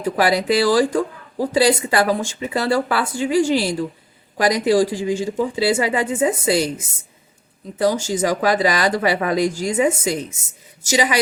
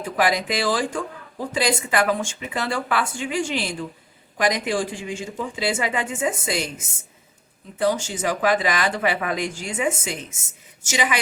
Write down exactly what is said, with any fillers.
quarenta e oito, o três que estava multiplicando eu passo dividindo. quarenta e oito dividido por três vai dar dezesseis. Então, x ao quadrado vai valer dezesseis. Tira a raiz